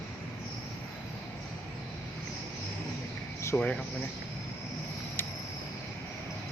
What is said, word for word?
สวยครับวันนี้